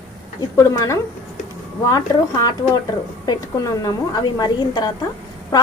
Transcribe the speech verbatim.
ఇప్పుడు మనం water hot water పెట్టుకుని ఉన్నాము. అవి మరిగిన తర్వాత